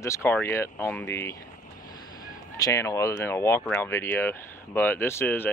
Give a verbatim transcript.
this car yet on the channel other than a walk around video, but this is